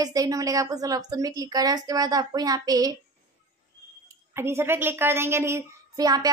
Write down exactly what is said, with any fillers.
देखने मिलेगा आपको सोलह ऑप्शन में क्लिक करना है। उसके बाद आपको यहाँ पे रीसेट पे क्लिक कर देंगे। फिर यहाँ पे